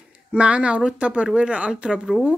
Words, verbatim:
معانا عروض تبروير الترا برو